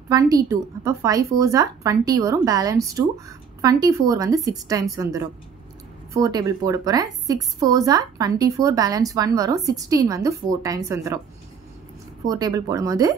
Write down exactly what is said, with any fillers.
twenty-two. அப்போ five fours are twenty வரும், balance two. twenty-four வந்து six times வந்துரும். four table போட போறேன். six fours are twenty-four, balance one வரும். sixteen வந்து four times வந்துரும். four table போடும்போது